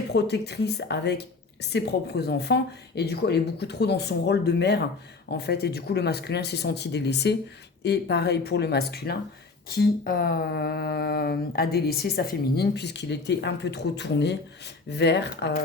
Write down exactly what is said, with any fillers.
protectrice avec ses propres enfants, et du coup elle est beaucoup trop dans son rôle de mère en fait, et du coup le masculin s'est senti délaissé, et pareil pour le masculin qui euh, a délaissé sa féminine puisqu'il était un peu trop tourné vers euh,